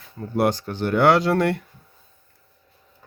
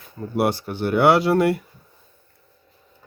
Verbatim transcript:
Будь ласка, заряджений.